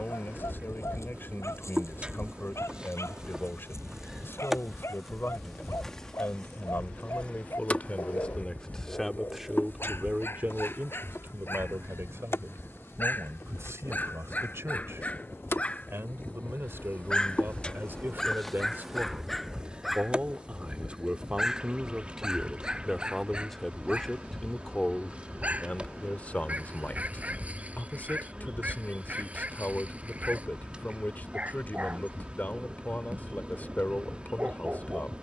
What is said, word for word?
necessary connection between discomfort and devotion. So we're provided. And an uncommonly full attendance the next Sabbath showed a very general interest in the matter had excited. No one could see across the church. And the minister loomed up as if in a dense fog. All eyes were fountains of tears. Their fathers had worshipped in the cold, and their sons might. Opposite to the singing seats towered the pulpit, from which the clergyman looked down upon us like a sparrow upon a housetop.